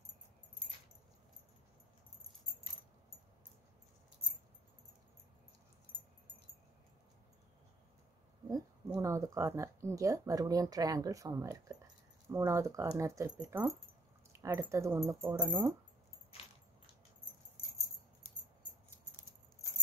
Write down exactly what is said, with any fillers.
மூணாவது கார்னர் இங்கே மறுபடியும் ட்ரையாங்கிள் ஃபார்ம் ஆயிருக்கு. மூணாவது கார்னர் திருப்பிட்டோம். அடுத்தது ஒன்று போடணும்.